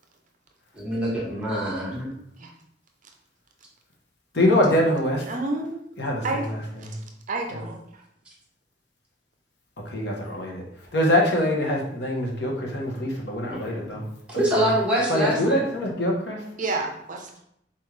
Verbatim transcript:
Do you know what Devin West? Um, yeah, the same last name. I don't. Okay, you guys are related. There's actually a lady that has the name is Gilchrist. Her name is Lisa, but we're not related though. There's a lot of West. Like, West. Is Gilchrist? Yeah, West.